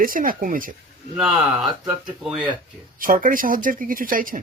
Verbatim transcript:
বেশি না কমেছে? না, আস্তে আস্তে কমে যাচ্ছে। সরকারি সাহায্যের কি কিছু চাইছেন?